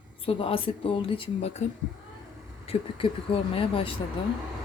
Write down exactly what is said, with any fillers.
Soda asitli olduğu için bakın köpük köpük olmaya başladı.